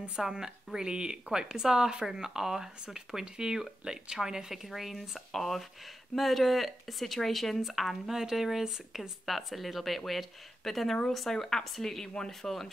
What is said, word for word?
Some really quite bizarre from our sort of point of view, like china figurines of murder situations and murderers, because that's a little bit weird. But then there are also absolutely wonderful and